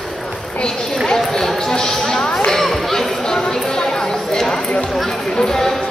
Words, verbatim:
Mädchen, das Schnitzen, jetzt noch